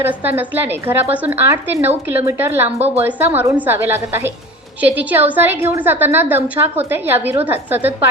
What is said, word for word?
रस्ता नसल्याने घरापासून आठ ते नऊ किलोमीटर लांब वळसा मारून जावे लागत आहे। शेतीची अवजारे घेऊन जाताना दमछाक होते। या विरोधात सतत